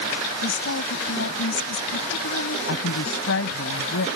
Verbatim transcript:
The style of the piece is particularly I can describe them with